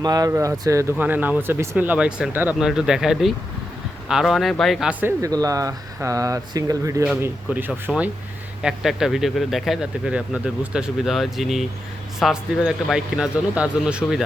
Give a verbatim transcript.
আমার হচ্ছে দোকানের নাম হচ্ছে বিসমিল্লাহ বাইক সেন্টার। আপনারা একটু দেখাই দিই। আরও অনেক বাইক আছে যেগুলা সিঙ্গেল ভিডিও আমি করি সব সময়, একটা একটা ভিডিও করে দেখাই, যাতে করে আপনাদের বুঝতে সুবিধা হয়। যিনি সার্চ দিবেন একটা বাইক কেনার জন্য, তার জন্য সুবিধা।